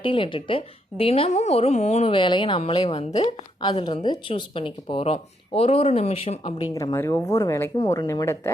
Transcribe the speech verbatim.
சட்டியில் இட்டுட்டு தினமும் ஒரு மூணு வேலையை நம்மளே வந்து அதிலிருந்து சூஸ் பண்ணிக்க போகிறோம். ஒரு ஒரு நிமிஷம் அப்படிங்கிற மாதிரி ஒவ்வொரு வேலைக்கும் ஒரு நிமிடத்தை